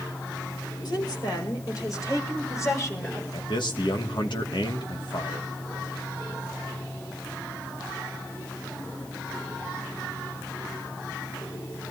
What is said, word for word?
Since then, it has taken possession of this. The young hunter aimed and fired.